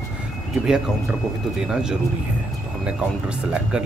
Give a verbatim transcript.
कि भैया काउंटर को भी तो देना ज़रूरी है। तो हमने काउंटर सेलेक्ट कर